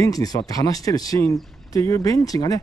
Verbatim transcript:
ベンチに座って話してるシーンっていうベンチがね、